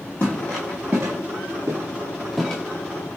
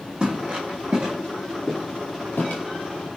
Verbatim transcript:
(no speech)